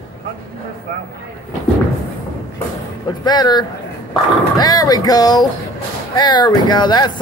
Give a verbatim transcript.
Looks better. There we go. There we go. That's